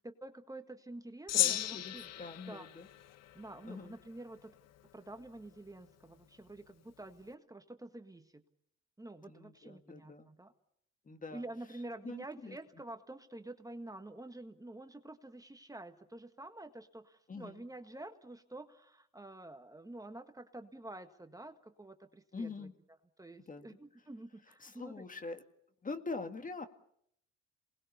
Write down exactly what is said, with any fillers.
Такое какое-то всё интересное, но Происходит вообще странное, да. да? Да, ну, Ага. например, вот это продавливание Зеленского. Вообще вроде как будто от Зеленского что-то зависит. Ну, вот Ну вообще да-да-да. непонятно, да. Или, Да. а, например, Ну, обвиняют видите. Зеленского в том, что идет война. Но он же н ну, он же просто защищается. То же самое это, что, ну, Мгм. обвинять жертву, что, а, ну, она-то как-то отбивается, да, от какого-то Мгм. преследователя. То есть, Да. ну, так Слушай, ну да, ну реально.